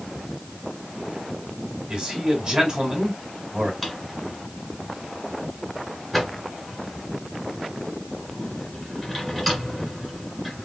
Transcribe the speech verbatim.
Is he a gentleman or...